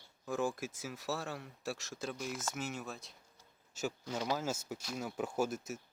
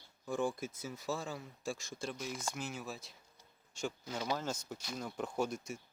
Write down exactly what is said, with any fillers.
роки цим фарам, так що треба їх змінювати, щоб нормально, спокійно проходити